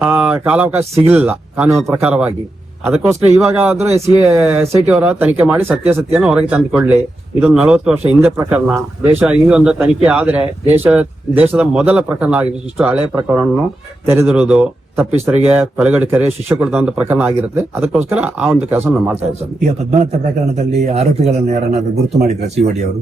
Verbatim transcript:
ಆ ಕಾಲಾವಕಾಶ ಸಿಗಲಿಲ್ಲ ಕಾನೂನು ಪ್ರಕಾರವಾಗಿ. ಅದಕ್ಕೋಸ್ಕರ ಇವಾಗ ಆದ್ರೂ ಸಿ ಎಸ್ ಐ ಟಿ ಅವರ ತನಿಖೆ ಮಾಡಿ ಸತ್ಯಾಸತ್ಯನ ಹೊರಗೆ ತಂದುಕೊಳ್ಳಿ. ಇದೊಂದು ನಲವತ್ತು ವರ್ಷ ಹಿಂದೆ ಪ್ರಕರಣ. ದೇಶ ಈ ಒಂದು ತನಿಖೆ ಆದ್ರೆ ದೇಶ ದೇಶದ ಮೊದಲ ಪ್ರಕರಣ ಆಗಿದೆ. ಇಷ್ಟು ಹಳೆ ಪ್ರಕರಣವನ್ನು ತೆರೆದಿರುವುದು, ತಪ್ಪಿಸ್ತರಿಗೆ ಕೊಲೆಗಡಿಕರೆ ಶಿಕ್ಷೆ ಕೊಡುವಂತ ಪ್ರಕರಣ ಆಗಿರುತ್ತೆ. ಅದಕ್ಕೋಸ್ಕರ ಆ ಒಂದು ಕೆಲಸ ಮಾಡ್ತಾ ಇದ್ದಾರೆ. ಈಗ ಪದ್ಮನಾಭ ಪ್ರಕರಣದಲ್ಲಿ ಆರೋಪಿಗಳನ್ನು ಯಾರನ್ನಾದ್ರೂ ಗುರುತು ಮಾಡಿದ್ರೆ ಸಿಒಡಿ ಅವರು?